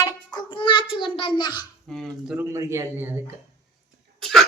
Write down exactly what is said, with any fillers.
cook ಮಾಡ್ಕೊಂಡಲ್ಲ ಹ್ಮ್ ದುರ್ಗ ಮರಿಗೆ ಅಲ್ಲಿ ಅದಕ್ಕೆ